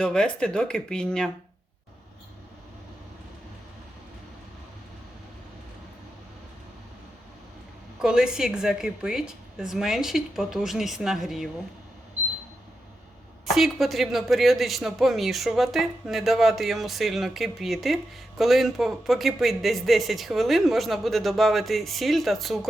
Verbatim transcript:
довести до кипіння. Коли сік закипить, зменшіть потужність нагріву. Сік потрібно періодично помішувати, не давати йому сильно кипіти. Коли він покипить десь десять хвилин, можна буде додати сіль та цукор.